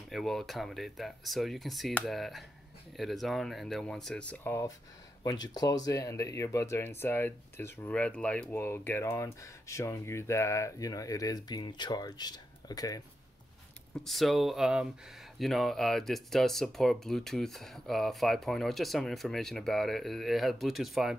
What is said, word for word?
it will accommodate that. So you can see that it is on, and then once it's off, once you close it and the earbuds are inside, this red light will get on, showing you that, you know, it is being charged. Okay, so um, you know, uh, this does support Bluetooth uh, five point oh. Just some information about it. It has Bluetooth five